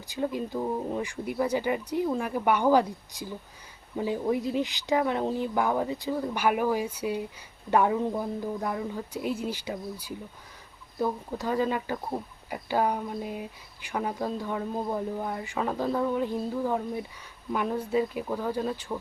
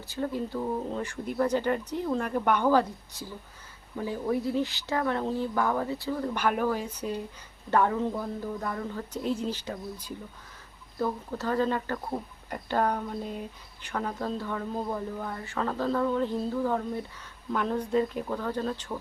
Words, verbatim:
ছিল, কিন্তু সুদীপা চ্যাটার্জি ওনাকে বাহবা দিচ্ছিল, মানে ওই জিনিসটা মানে উনি বাহবা দিচ্ছিল, ভালো হয়েছে, দারুণ গন্ধ, দারুণ হচ্ছে, এই জিনিসটা বলছিল। তো কোথাও যেন একটা খুব একটা মানে সনাতন ধর্ম বলো আর সনাতন ধর্ম বলো হিন্দু ধর্মের মানুষদেরকে কোথাও যেন ছোট